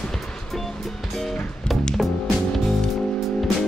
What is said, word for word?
(no speech)